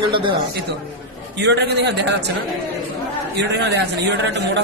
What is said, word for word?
এই তো ইউরোটা কিন্তু এখানে দেখা যাচ্ছে না, ইউরোটা এখানে দেখা যাচ্ছে না, ইউরোটা একটা মোটা